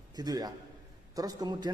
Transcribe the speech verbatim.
gitu ya. Terus kemudian